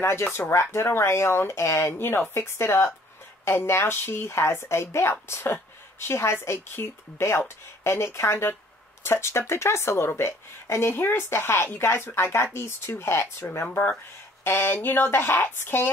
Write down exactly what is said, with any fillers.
I just wrapped it around and, you know, fixed it up. And now she has a belt. She has a cute belt. And it kind of touched up the dress a little bit. And then here's the hat. You guys, I got these two hats, remember? And, you know, the hats can